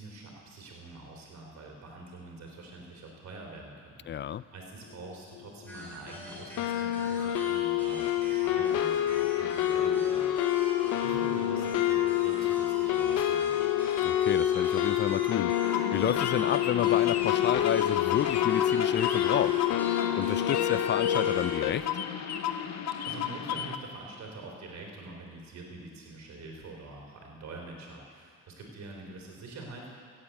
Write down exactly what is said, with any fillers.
medizinische Absicherung im Ausland, weil Behandlungen selbstverständlich auch teuer werden können. Ja. Meistens brauchst du trotzdem eine eigene Auslandsversicherung. Okay, das werde ich auf jeden Fall mal tun. Wie läuft es denn ab, wenn man bei einer Pauschalreise wirklich medizinische Hilfe braucht? Unterstützt der Veranstalter dann direkt? Also notwendig der Veranstalter auch direkt und organisiert medizinische Hilfe oder auch einen Dolmetscher. Das gibt dir eine gewisse Sicherheit,